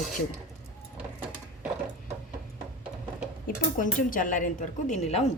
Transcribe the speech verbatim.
వచ్చేది. ఇప్పుడు కొంచెం చల్లారేంత వరకు దీన్ని ఇలా ఉంచు.